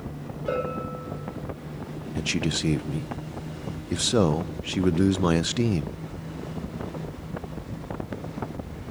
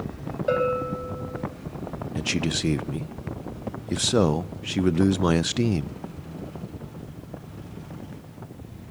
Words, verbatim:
Had she deceived me? If so, she would lose my esteem.